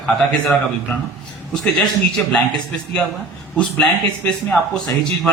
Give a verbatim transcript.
खाता किस तरह का विवरण हो, उसके जस्ट नीचे ब्लैंक स्पेस दिया हुआ है। उस ब्लैंक स्पेस में आपको सही चीज